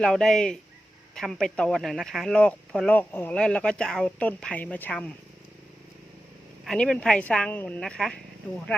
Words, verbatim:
เราได้ทำไปตอนน่ะนะคะลอกพอลอกออกแล้วเราก็จะเอาต้นไผ่มาชำอันนี้เป็นไผ่ซางหมุนนะคะดู